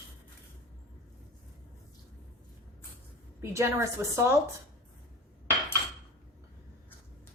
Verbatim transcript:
Be generous with salt.